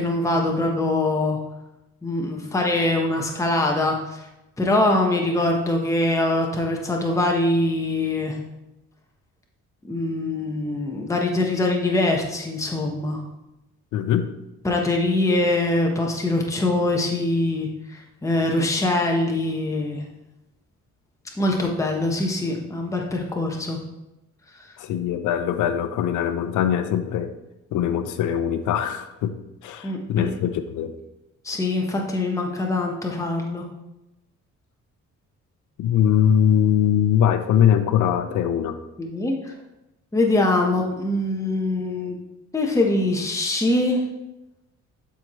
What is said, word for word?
Non vado proprio mh, fare una scalata, però mi ricordo che ho attraversato vari, mh, vari territori diversi, insomma, Mhm. praterie, posti rocciosi, eh, ruscelli, molto bello, sì, sì, è un bel percorso. Sì, è bello, bello, camminare in montagna è sempre un'emozione unica Mm, nel suo mm. genere. Sì, infatti mi manca tanto farlo. Mm, vai, fammene ancora te una. Sì. Vediamo, mm, preferisci